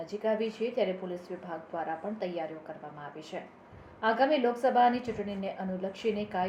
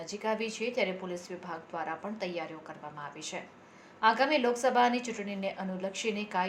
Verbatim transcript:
નજીક આવી છે ત્યારે પોલીસ વિભાગ દ્વારા પણ તૈયારીઓ કરવામાં આવી છે. આગામી લોકસભાની ચૂંટણીને અનુલક્ષીને